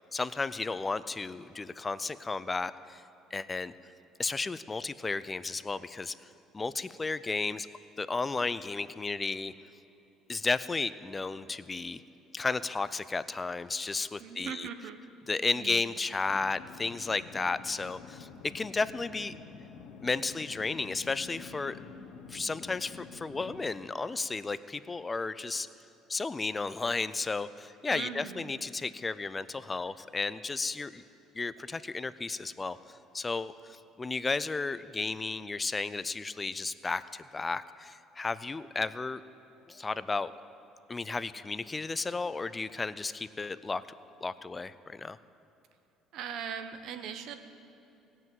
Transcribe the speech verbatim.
Sometimes you don't want to do the constant combat, and especially with multiplayer games as well, because multiplayer games, the online gaming community is definitely known to be kind of toxic at times, just with the the in-game chat, things like that. So it can definitely be mentally draining, especially for, for sometimes for, for women. Honestly, like people are just so mean online. So yeah, you definitely need to take care of your mental health and just your your protect your inner peace as well. So when you guys are gaming, you're saying that it's usually just back to back. Have you ever thought about, I mean, have you communicated this at all, or do you kind of just keep it locked locked away right now? Um, initially